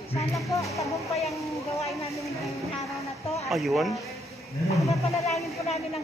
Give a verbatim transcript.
Sana po, tagumpay ang gawain namin ng araw na to. Ayun. Mapalalangin po namin ang